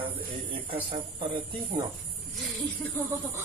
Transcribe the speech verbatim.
¿En casa para ti? No. No.